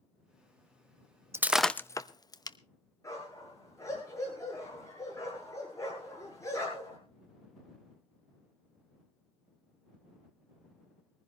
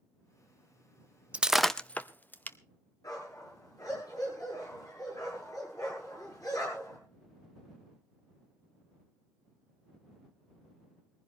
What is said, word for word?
(no speech)